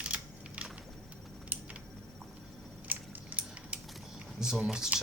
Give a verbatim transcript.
So, macht's.